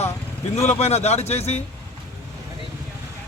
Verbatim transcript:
హిందువులపైన దాడి చేసి